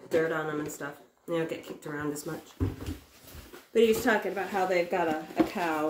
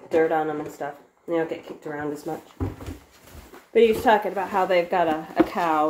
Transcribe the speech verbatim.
dirt on them and stuff. They don't get kicked around as much. But he was talking about how they've got a, a cow